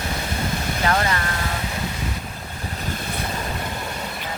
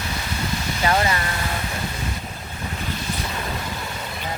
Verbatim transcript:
Ciao ciao.